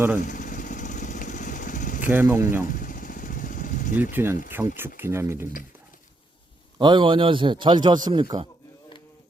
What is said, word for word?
오늘은 계몽령 일 주년 경축 기념일입니다. 아이고, 안녕하세요. 잘 잤습니까?